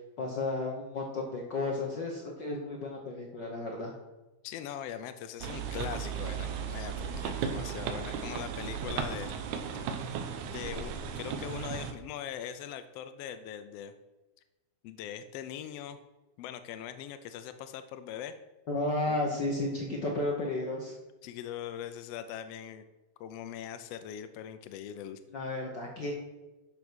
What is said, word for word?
pasa un montón de cosas. Es, es muy buena película, la verdad. Sí, no, obviamente, ese es un clásico de la comedia porque es demasiado buena. Es como la película de, de u- creo que uno de ellos mismos es, es el actor de, de, de, de este niño, bueno, que no es niño, que se hace pasar por bebé. Ah, sí, sí, chiquito pero peligroso. Chiquito, ese también, como me hace reír, pero increíble. La verdad que